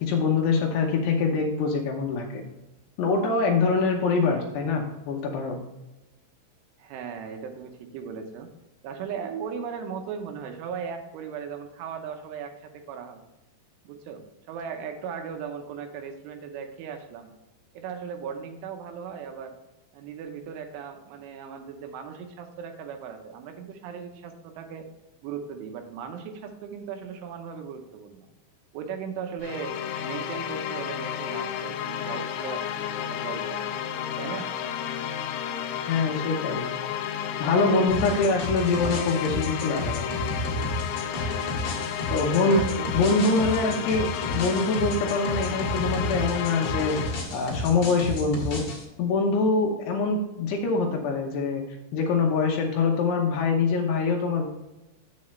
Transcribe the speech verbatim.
কিছু বন্ধুদের সাথে আর কি থেকে দেখবো যে কেমন লাগে। মানে ওটাও এক ধরনের পরিবার, তাই না? বলতে পারো। হ্যাঁ, এটা তুমি ঠিকই বলেছো। আসলে পরিবারের মতোই মনে হয়, সবাই এক পরিবারে, যেমন খাওয়া দাওয়া সবাই একসাথে করা হয়, বুঝছো? সবাই এক- একটু আগেও যেমন কোনো একটা রেস্টুরেন্টে যাই খেয়ে আসলাম, এটা আসলে বন্ডিংটাও ভালো হয়। আবার নিজের ভিতরে একটা, মানে আমাদের যে মানসিক স্বাস্থ্যের একটা ব্যাপার আছে, আমরা কিন্তু শারীরিক স্বাস্থ্যটাকে গুরুত্ব দিই, বাট মানসিক স্বাস্থ্য কিন্তু আসলে সমানভাবে গুরুত্বপূর্ণ। ওইটা কিন্তু আসলে মেনটেন করতে হবে নতুন আসলে লাইফে, তাই না? হ্যাঁ, সেটাই। ভালো বন্ধু থাকলে আসলে জীবনে খুব বেশি কিছু লাগে না। তো বন- বন্ধু মানে আর কি, বন্ধু বলতে পারবো না এখানে শুধুমাত্র এমন না যে আহ, সমবয়সী বন্ধু। বন্ধু এমন যে কেউ হতে পারে, যে যে কোনো বয়সের, ধরো তোমার ভাই, নিজের ভাইও তোমার